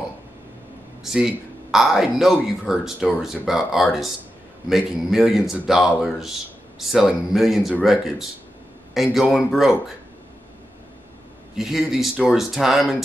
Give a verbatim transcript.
See, I know you've heard stories about artists making millions of dollars, selling millions of records, and going broke. You hear these stories time and